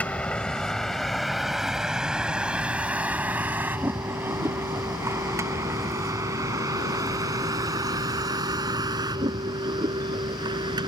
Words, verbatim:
(no speech)